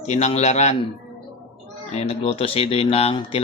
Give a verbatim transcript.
tinanglaran. Ay, nagluto si Idoy ng